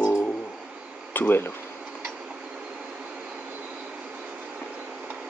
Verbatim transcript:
twelve.